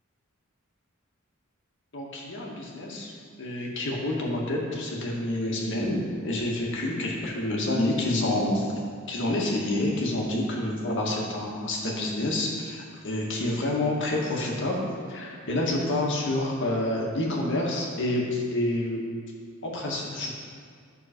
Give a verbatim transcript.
Donc, il y a un business euh, qui roule dans ma tête ces dernières semaines et j'ai vécu quelques amis qui ont, qui ont essayé, qui ont dit que voilà, c'est un, c'est un business euh, qui est vraiment très profitable. Et là, je parle sur euh, l'e-commerce et, et en principe,